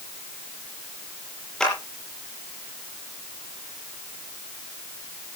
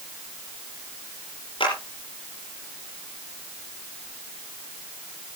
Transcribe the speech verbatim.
(no speech)